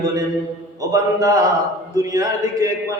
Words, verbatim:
বলেন, ও বান্দা, দুনিয়ার দিকে একবার